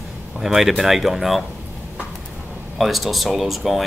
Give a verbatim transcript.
Well, he might have been, I don't know. Oh, there's still solos going.